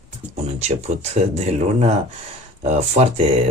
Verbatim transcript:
un început de lună foarte